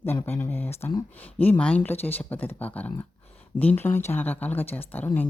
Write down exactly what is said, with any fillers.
దానిపైన వేస్తాను. ఇది మా ఇంట్లో చేసే పద్ధతి ప్రకారంగా. దీంట్లోనే చాలా రకాలుగా చేస్తారు. నేను